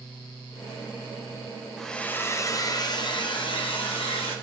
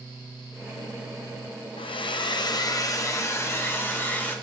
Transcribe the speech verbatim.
(no speech)